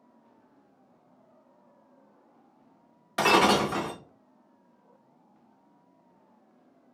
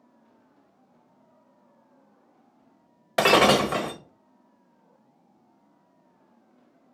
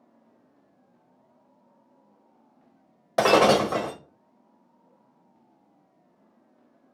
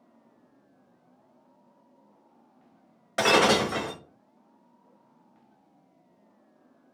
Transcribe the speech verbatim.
(no speech)